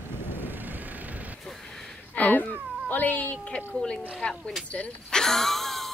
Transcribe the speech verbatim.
Um, oh. Ollie kept calling the chap Winston.